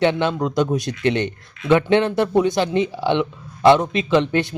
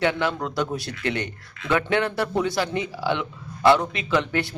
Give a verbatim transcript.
त्यांना मृत घोषित केले. घटनेनंतर पोलिसांनी आरोपी कल्पेश